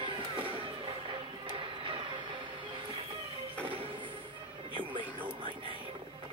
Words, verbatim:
You may know my name.